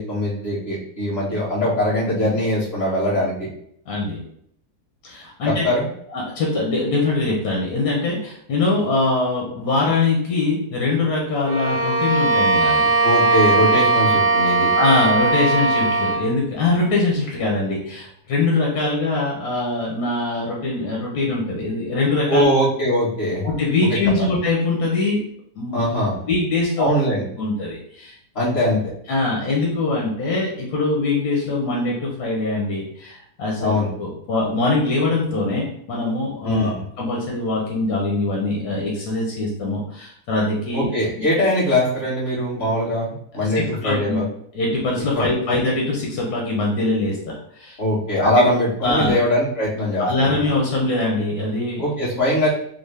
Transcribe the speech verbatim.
తొమ్మిదికి ఈ మధ్య అంటే ఒక అరగంట జర్నీ యేసుకున్నా వెళ్ళడానికి. అండి. అంటే చెప్తారా? ఆ! చెప్తా. డె డెఫినిట్‌గా చెప్తా అండి. ఏందంటే నేను ఆహ్, వారానికి రెండు రకాల రొటీన్‌లుంటాయండి నాయి. ఓకే. రొటేషనల్ షిఫ్ట్ మీది. ఆ! రొటేషన్ షిఫ్ట్‌లు. ఎందుకు ఆ! రొటేషన్ షిఫ్ట్ కాదండి. రెండు రకాలుగా ఆహ్, నా రొటీన్ రొటీన్ ఉంటది. ఇది రెండు రకాలు ఓహ్! ఓకే. ఓకే. అంటే ఓకే. వీకెండ్స్ ఒక చెప్పండి. టైప్ ఉంటది. హ్మ్. ఆహా! వీక్ డేస్‌లో ఒక అవునులెండి. టైప్ ఉంటది. అంతే. అంతే. ఆ! ఎందుకు అంటే ఇప్పుడు వీక్ డేస్‌లో మండే టు ఫ్రైడే అండి. అసలు అవును. ప మార్నింగ్ లేవడంతోనే మనము ఆహ్, హ్మ్. కంపల్సరీ వాకింగ్, జాగింగ్ ఇవన్నీ ఆహ్, ఎక్సర్‌సైజ్ చేస్తాము. తర్వాతకి ఓకే. ఏ టయానికి లేస్తారండి మీరు మామూలుగా మండే టు ఆరు ఫ్రైడేలో? ఎట్టి పరిస్థితిలో ఫైవ్ ఆరు ఫైవ్ థర్టీ టు ఆరు ఈ మధ్యలో లేస్తా. ఓకే. అలారం ఆ! పెట్టుకొని లేవడానికి ప్రయత్నం చేస్తా అలారమే ఉంటారు. అవసరం లేదండి. అది ఓకే. స్వయంగా